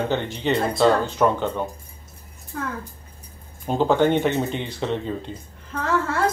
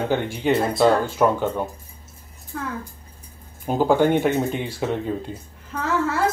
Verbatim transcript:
GK अच्छा। उनका strong कर रहा हूँ। हाँ। उनको पता ही नहीं था कि मिट्टी किस कलर की होती है। हाँ हाँ